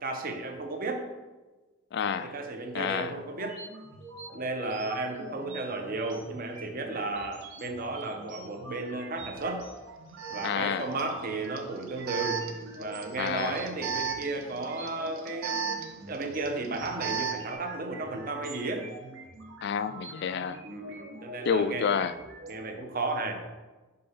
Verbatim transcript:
Ca sĩ em không có biết. À. Thì ca sĩ bên kia à. em không có biết. Nên là em cũng không có theo dõi nhiều, nhưng mà em chỉ biết là bên đó là của một bên khác sản xuất. Và à. cái format thì nó cũng tương tự. Và nghe à. nói thì bên kia có cái ở bên kia thì bài hát này như phải sáng tác đến một trăm phần trăm hay gì á. À, vậy hả? Ừ, cho nên Chù nghe, nghe này cũng khó hả?